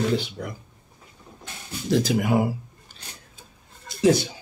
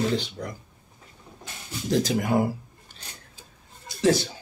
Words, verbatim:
Listen, bro. Listen to me, home. Listen.